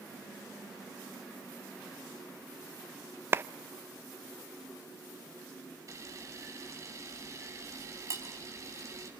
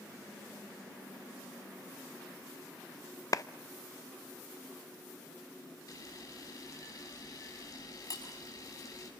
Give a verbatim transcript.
(no speech)